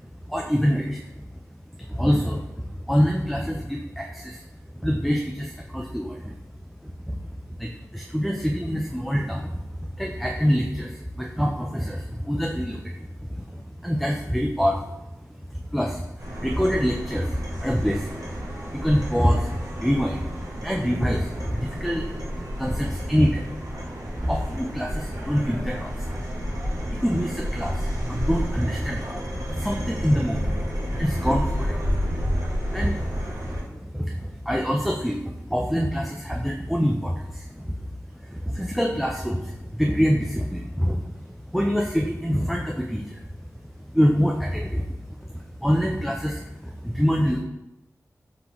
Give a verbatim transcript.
or even waste. Also, online classes give access to the best teachers across the world. Like a student sitting in a small town can attend lectures by top professors without relocating, and that's very powerful. Plus, recorded lectures are a blessing. You can pause, rewind, and revise difficult concepts anytime. Offline classes don't give that option. If you miss a class or don't understand something in the moment, it's gone for it. And I also feel offline classes have their own importance. Physical classrooms, they create discipline. When you are sitting in front of a teacher, you are more attentive. Online classes demand